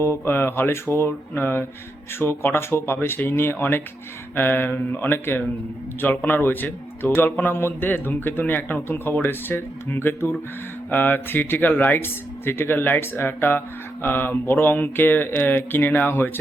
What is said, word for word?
হলে show show কটা show পাবে সেই নিয়ে অনেক অনেক জল্পনা রয়েছে। তো জল্পনার মধ্যে ধূমকেতু নিয়ে একটা নতুন খবর এসছে। ধূমকেতুর থিয়েট্রিক্যাল রাইটস থিয়েট্রিক্যাল রাইটস একটা বড় অঙ্কে কিনে নেওয়া হয়েছে।